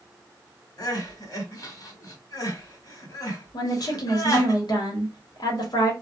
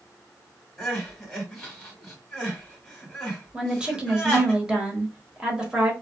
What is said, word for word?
When the chicken is nearly done, add the fried